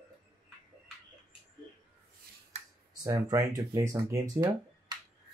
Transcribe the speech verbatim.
So I'm trying to play some games here.